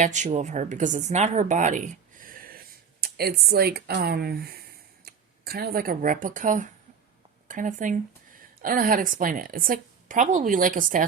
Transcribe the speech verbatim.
statue of her because it's not her body. It's like, um, kind of like a replica kind of thing. I don't know how to explain it. It's like probably like a statue